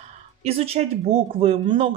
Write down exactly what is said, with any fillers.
изучать буквы, много